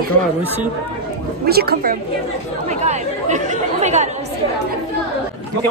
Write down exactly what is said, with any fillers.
God, we see. We should come from. Oh my god. Oh my god.